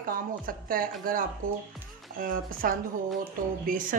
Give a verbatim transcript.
काम हो सकता है। अगर आपको पसंद हो तो बेसन